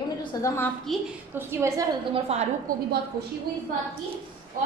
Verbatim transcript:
ने जो सज़ा माफ़ की तो उसकी वजह से हज़रत उमर फारूक को भी बहुत खुशी हुई इस बात की।